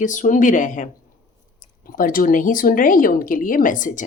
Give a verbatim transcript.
कि सुन भी रहे हैं, पर जो नहीं सुन रहे हैं ये उनके लिए मैसेज है।